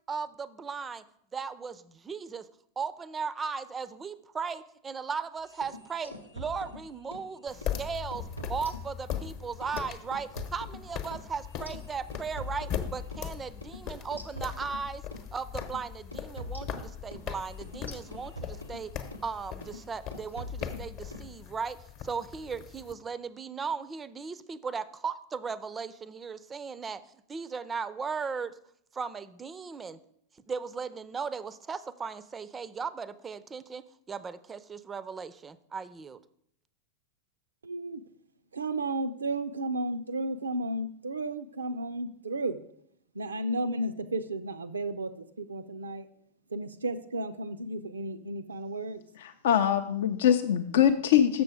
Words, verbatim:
of the blind, that was Jesus. Open their eyes as we pray, and a lot of us has prayed, Lord, remove the scales off of the people's eyes, right? How many of us has prayed that prayer, right? But can the demon open the eyes of the blind? The demon wants you to stay blind. The demons want you to stay um decept. They want you to stay deceived, right? So here he was letting it be known. Here, these people that caught the revelation here is saying that these are not words from a demon. They was letting them know, they was testifying and say, hey, y'all better pay attention. Y'all better catch this revelation. I yield. Come on through, come on through, come on through, come on through. Now, I know Minister Fisher is not available to speak on tonight. So, Miz Jessica, I'm coming to you for any, any final words. Um, just good teaching.